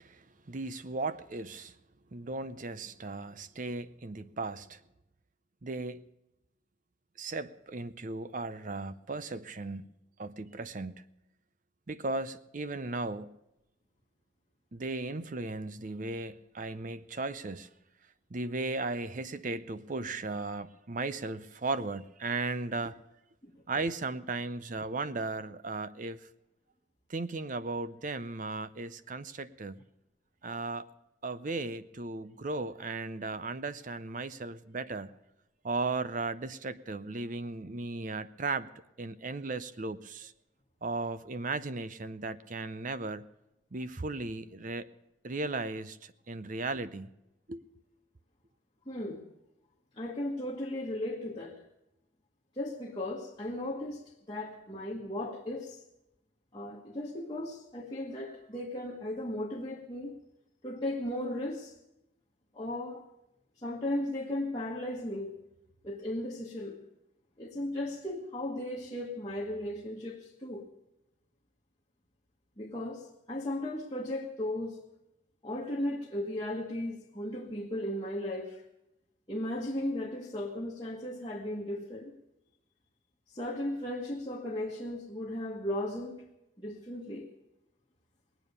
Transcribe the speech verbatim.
These what ifs don't just uh, stay in the past, they seep into our uh, perception of the present because even now they influence the way I make choices, the way I hesitate to push uh, myself forward, and uh, I sometimes uh, wonder uh, if thinking about them uh, is constructive, uh, a way to grow and uh, understand myself better, or uh, destructive, leaving me uh, trapped in endless loops of imagination that can never be fully re- realized in reality. Hmm, I can totally relate to that. Just because I noticed that my what ifs, uh, just because I feel that they can either motivate me to take more risks or sometimes they can paralyze me with indecision. It's interesting how they shape my relationships too, because I sometimes project those alternate realities onto people in my life, imagining that if circumstances had been different, certain friendships or connections would have blossomed differently.